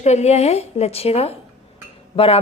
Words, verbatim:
कर लिया है लच्छे का बराबर